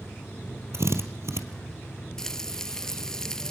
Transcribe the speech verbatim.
(no speech)